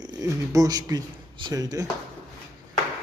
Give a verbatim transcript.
boş bir şeydi.